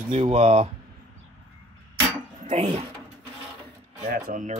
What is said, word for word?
New, uh... Damn! That's unnerving.